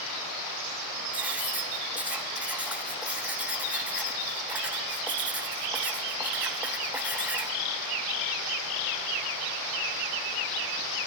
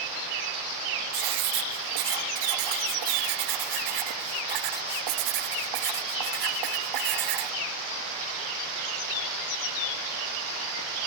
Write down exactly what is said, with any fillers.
(no speech)